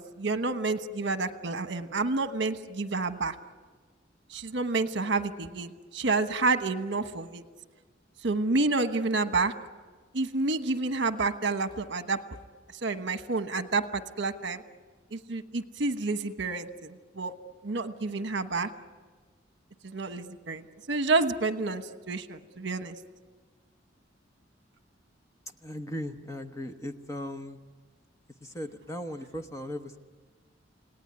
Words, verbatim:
you're not meant to give her that. Um, I'm not meant to give her back. She's not meant to have it again. She has had enough of it. So me not giving her back, if me giving her back that laptop at that, sorry, my phone at that particular time, it, it is lazy parenting. But not giving her back, it is not lazy parenting. So it's just depending on the situation, to be honest. I agree. I agree. It's um, like you said, that one, the first one, I'll never